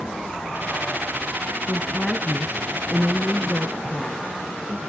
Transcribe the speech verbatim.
With brightness in a new red cap.